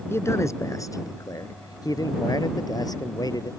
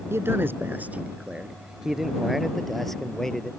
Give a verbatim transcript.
He had done his best, he declared. He had inclined at the desk and waited